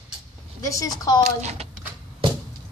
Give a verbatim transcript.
This is called